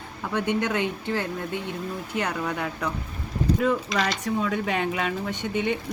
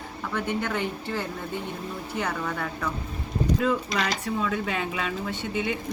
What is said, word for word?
അപ്പോൾ ഇതിൻ്റെ റേറ്റ് വരുന്നത് ഇരുന്നൂറ്റി അറുപതാട്ടോ. ഒരു വാച്ച് മോഡൽ ബാങ്കിളാണ്, പക്ഷെ ഇതിൽ